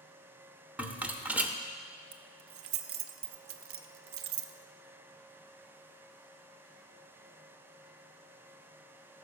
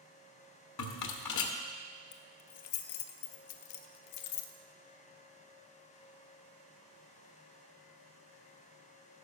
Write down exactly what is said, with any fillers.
(no speech)